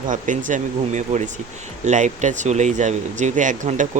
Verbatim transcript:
ভাব পেন্সে আমি ঘুমিয়ে পড়েছি, লাইভটা চলেই যাবে, যেহেতু এক ঘন্টা